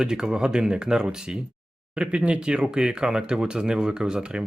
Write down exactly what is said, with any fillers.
Тоді, коли годинник на руці, при піднятті руки екран активується з невеликою затримкою.